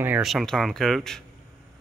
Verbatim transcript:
Here sometime, Coach.